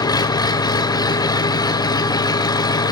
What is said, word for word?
(no speech)